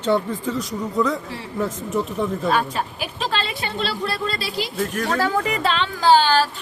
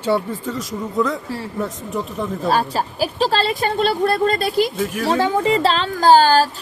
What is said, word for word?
চার পিস থেকে শুরু করে ম্যাক্সিমাম যতটা নিতে পারবেন। আচ্ছা, একটু কালেকশন গুলো ঘুরে ঘুরে দেখি। মোটামুটি দাম